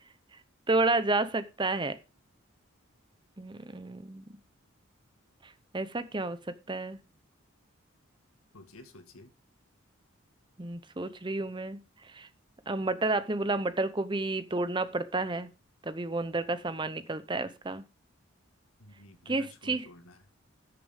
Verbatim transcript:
तोड़ा जा सकता है। हम्म, ऐसा क्या हो सकता है? सोचिए सोचिए। हम्म, सोच रही हूँ मैं। अब मटर, आपने बोला मटर को भी तोड़ना पड़ता है, तभी वो अंदर का सामान निकलता है उसका। जी, बिना किस छुए चीज? तोड़ना है।